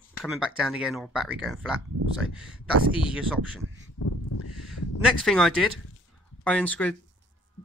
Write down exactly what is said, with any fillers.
coming back down again, or battery going flat. So that's the easiest option. Next thing I did, I unscrewed